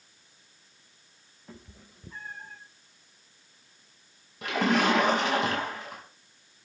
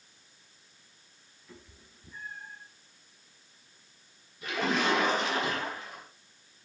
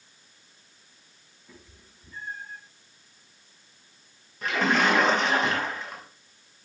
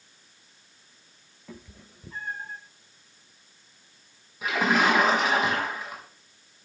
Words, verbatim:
(no speech)